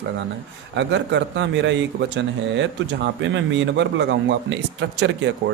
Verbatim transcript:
लगाना है। अगर कर्ता मेरा एक वचन है तो जहाँ पे मैं मेन वर्ब लगाऊंगा अपने स्ट्रक्चर के अकॉर्डिंग